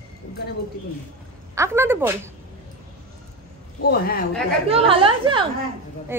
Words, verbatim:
ওখানে ভর্তি করি আকনাতে পড়ে ও হ্যাঁ একাকিও ভালো আছে।